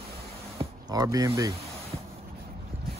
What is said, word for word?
Airbnb.